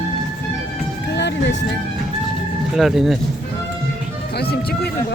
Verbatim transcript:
클라리넷이네. 클라리넷. 당신 찍고 있는 거야?